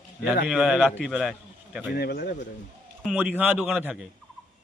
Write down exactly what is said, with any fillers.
রাত্রিবেলায় টাকা মুড়ি খাওয়া দোকানে থাকে